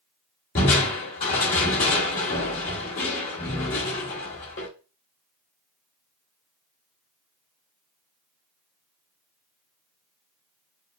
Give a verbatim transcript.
(no speech)